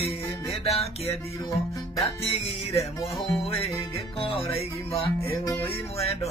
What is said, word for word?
Meda kiendiro, datigire mwahoe, gekora igima, ego imwendo.